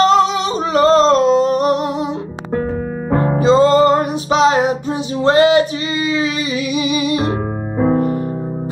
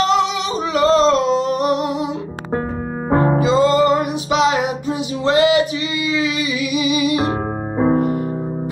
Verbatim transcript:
Oh Lord, your inspired prison waiting.